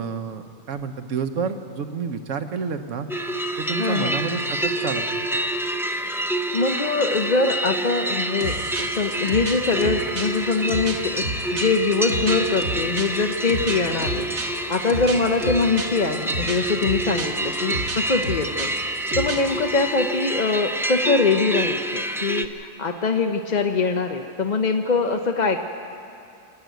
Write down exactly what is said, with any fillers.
अ, काय म्हणतात दिवसभर जो तुम्ही विचार केलेले आहेत ना, ते तुमच्या हां, हां. मनामध्ये सतत चालत राहतात. मग अ, जर आता म्हणजे सम हे जे सगळं म्हणजे समजा मी ते जे दिवसभर करते, हे जर तेच येणार आहे. आता जर मला ते माहिती आहे, म्हणजे जसं तुम्ही सांगितलं, की तसंच येतं. तर मग नेमकं त्यासाठी अ, कसं रेडी राहायचं, की आता हे विचार येणार आहेत. तर मग नेमकं असं काय